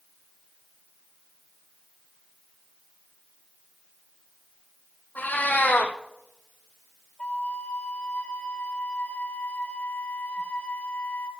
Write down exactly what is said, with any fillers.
(no speech)